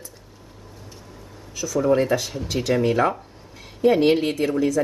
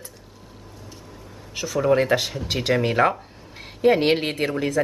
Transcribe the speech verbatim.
شوفوا الوريده شحال تجي جميله. يعني اللي يدير وليزه